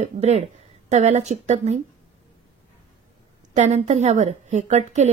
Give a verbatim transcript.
Bread तव्याला चिकटत नाही. त्यानंतर ह्यावर हे कट केले